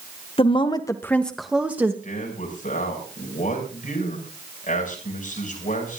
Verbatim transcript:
The moment the prince closed his... And without what, dear? Asked Missus West.